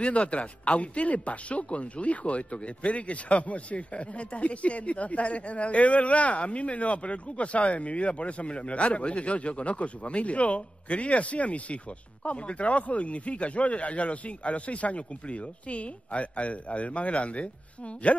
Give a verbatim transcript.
Viendo atrás, ¿a usted le pasó con su hijo esto que...? Espere que ya vamos a llegar. Estás leyendo. Estás leyendo. Es verdad, a mí me... No, pero el Cuco sabe de mi vida, por eso me lo... Me lo claro, por eso yo, yo conozco a su familia. Yo quería así a mis hijos. ¿Cómo? Porque el trabajo dignifica. Yo ya a los, cinco, a los seis años cumplidos, sí, al, al, al más grande, ¿Mm? ya